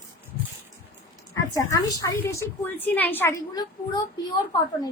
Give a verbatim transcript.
আচ্ছা, আমি শাড়ি বেশি খুলছি না, এই শাড়িগুলো পুরো পিওর কটনের।